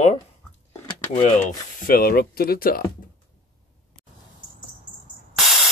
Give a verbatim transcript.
We'll fill her up to the top.